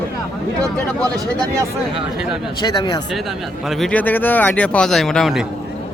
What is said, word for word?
Video যেটা বলে সেই দামই আছে, সেই দামই আছে, মানে ভিডিও থেকে তো আইডিয়া পাওয়া যায় মোটামুটি।